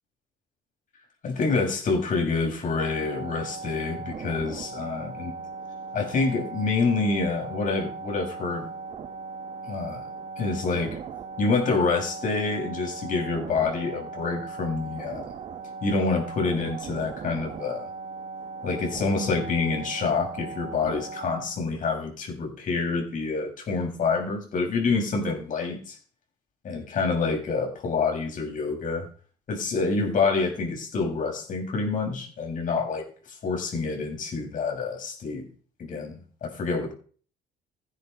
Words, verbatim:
I think that's still pretty good for a rest day because uh, and I think mainly uh, what I what I've heard uh, is like you want the rest day just to give your body a break from the uh, you don't want to put it into that kind of uh, like it's almost like being in shock if your body's constantly having to repair the uh, torn fibers. But if you're doing something light and kind of like uh, Pilates or yoga, it's uh, your body. I think is still resting pretty much, and you're not like forcing it into that uh, state again. I forget what